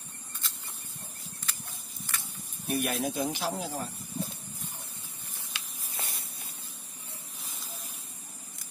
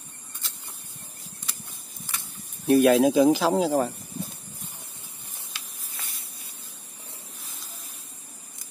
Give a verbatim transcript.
Như vậy nó cứng sống nha các bạn.